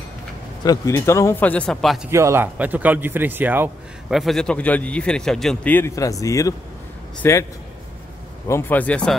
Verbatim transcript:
Tranquilo, então nós vamos fazer essa parte aqui, ó lá. Vai trocar o óleo diferencial, vai fazer a troca de óleo de diferencial dianteiro e traseiro, certo? Vamos fazer essa,